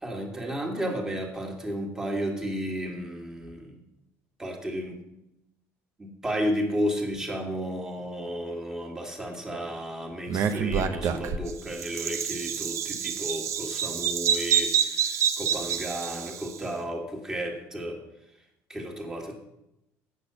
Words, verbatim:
Allora, in Thailandia, vabbè, a parte un paio di, mh, parte di- un paio di posti, diciamo, abbastanza American mainstream Black sulla Duck. bocca e nelle orecchie di tutti, tipo Koh Samui, Koh Phangan, Koh Tao, Phuket, che l'ho trovato